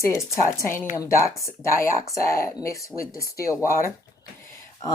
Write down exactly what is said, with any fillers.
It says titanium dioxide mixed with distilled water.